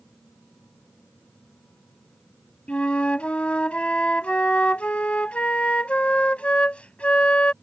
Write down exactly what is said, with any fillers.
(no speech)